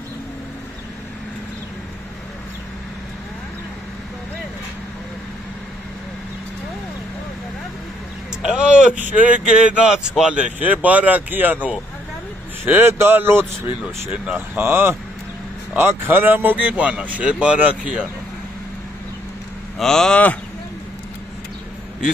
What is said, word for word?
შეგენა ცვალე, შებარაკიანო, შედალოცვილო შენა, ჰა? აქ არა მოგიყვანა, შებარაკიანო. აა